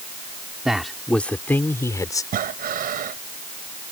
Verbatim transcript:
That was the thing he had...